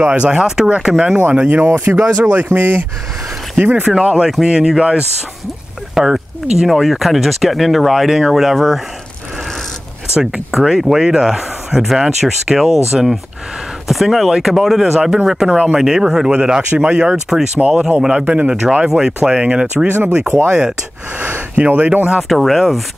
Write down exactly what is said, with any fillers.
Guys, I have to recommend one. You know, if you guys are like me, even if you're not like me and you guys are, you know, you're kind of just getting into riding or whatever, it's a great way to advance your skills. And the thing I like about it is I've been ripping around my neighborhood with it. Actually, my yard's pretty small at home and I've been in the driveway playing and it's reasonably quiet. You know, they don't have to rev